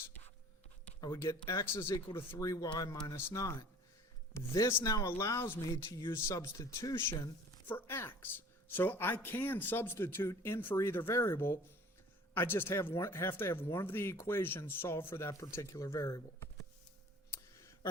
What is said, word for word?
I would get x is equal to three y minus nine. This now allows me to use substitution for x. So I can substitute in for either variable. I just have, one, have to have one of the equations solved for that particular variable.